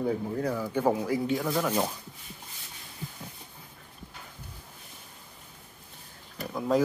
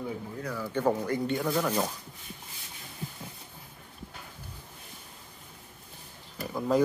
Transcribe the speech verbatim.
người mới là cái vòng inh đĩa nó rất là nhỏ. Đấy, con máy